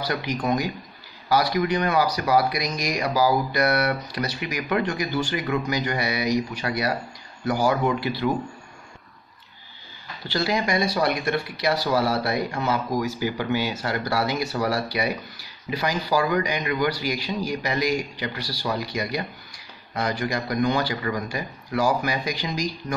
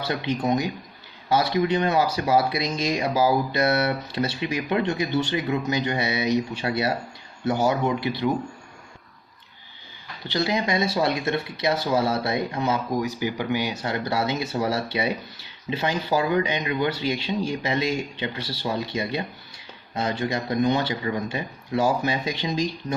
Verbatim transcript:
आप सब ठीक होंगे। आज की वीडियो में हम आपसे बात करेंगे अबाउट केमिस्ट्री पेपर जो कि दूसरे ग्रुप में जो है ये पूछा गया लाहौर बोर्ड के थ्रू। तो चलते हैं पहले सवाल की तरफ कि क्या सवाल आता है। हम आपको इस पेपर में सारे बता देंगे सवाल क्या है। Define forward and reverse reaction, ये पहले चैप्टर से सवाल किया गया जो कि आपका नौवां चैप्टर बनता है। लॉ ऑफ मैथ सेक्शन भी